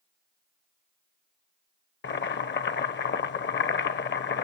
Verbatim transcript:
(no speech)